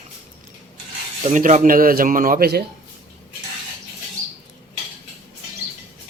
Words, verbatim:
તો મિત્રો આપને જમવાનું આપે છે.